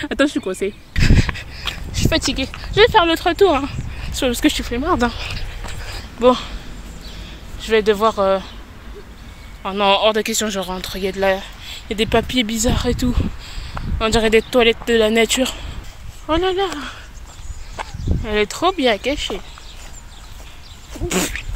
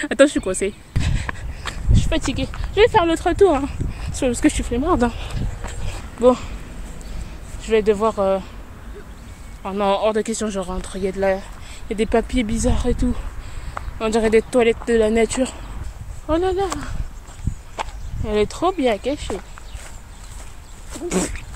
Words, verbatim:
Attends, je suis coincée. Je suis fatiguée. Je vais faire l'autre tour. Hein, parce que je suis flemmarde. Hein. Bon. Je vais devoir... Euh... Oh non, hors de question, je rentre. Il y a de la... Il y a des papiers bizarres et tout. On dirait des toilettes de la nature. Oh là là. Elle est trop bien cachée.